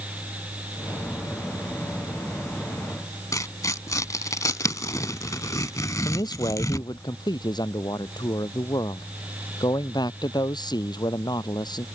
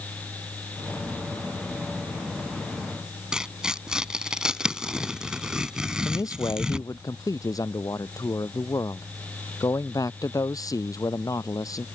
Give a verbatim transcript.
In this way, he would complete his underwater tour of the world, going back to those seas where the Nautilus